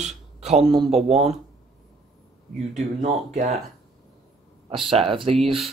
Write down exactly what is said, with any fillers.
con number one, you do not get a set of these.